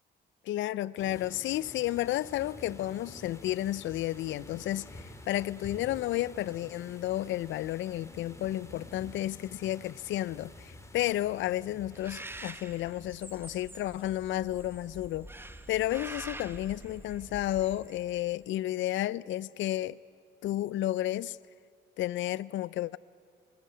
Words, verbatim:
Claro, claro, sí, sí, en verdad es algo que podemos sentir en nuestro día a día. Entonces, para que tu dinero no vaya perdiendo el valor en el tiempo, lo importante es que siga creciendo. Pero a veces nosotros asimilamos eso como seguir trabajando más duro, más duro. Pero a veces eso también es muy cansado, eh, y lo ideal es que tú logres tener como que